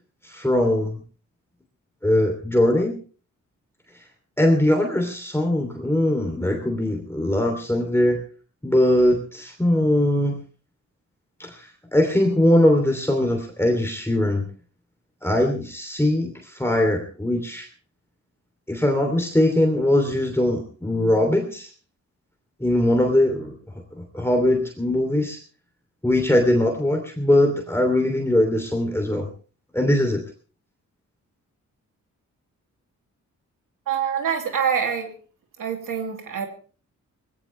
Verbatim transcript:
from uh, Journey. And the other song, mm, there could be love song there, but hmm, I think one of the songs of Ed Sheeran, I See Fire, which, if I'm not mistaken, was used on Robbit in one of the Hobbit movies, which I did not watch, but I really enjoyed the song as well. And this is it. Uh, nice. I I I think I